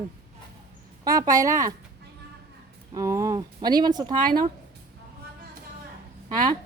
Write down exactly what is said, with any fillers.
ป้าไปล่ะอ๋อวันนี้วันสุดท้ายเนาะฮะ